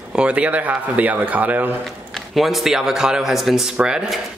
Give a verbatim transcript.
or the other half of the avocado. Once the avocado has been spread,